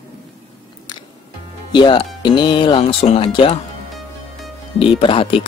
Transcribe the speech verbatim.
Ya, ini langsung aja diperhatikan